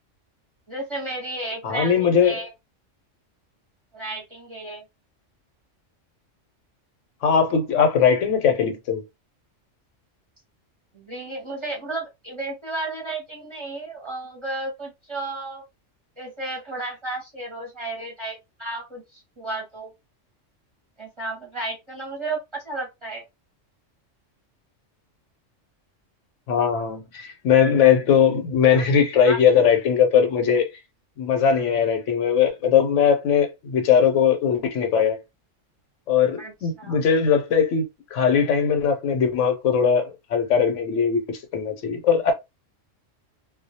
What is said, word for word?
जैसे मेरी एक हाँ नहीं मुझे, फ्रेंड है, राइटिंग है। हाँ आप आप राइटिंग में क्या क्या लिखते हो? री- मुझे मतलब वैसे वाली राइटिंग नहीं, अगर कुछ अ, जैसे थोड़ा सा शेरो शायरी टाइप का कुछ हुआ तो ऐसा राइट करना मुझे अच्छा लगता है। हाँ हाँ, मैं मैं तो मैंने भी ट्राई किया था राइटिंग का, पर मुझे मजा नहीं आया राइटिंग में। मैं- मतलब मैं अपने विचारों को लिख नहीं पाया। और अच्छा। मुझे लगता है कि खाली टाइम में ना अपने दिमाग को थोड़ा हल्का रखने के लिए भी कुछ करना चाहिए। और